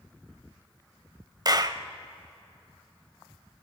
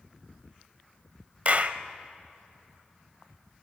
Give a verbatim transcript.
(no speech)